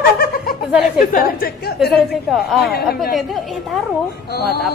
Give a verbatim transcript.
Terus ada cakap. Terus ada cakap. Ah, apa dia tu? Eh taruh. Oh.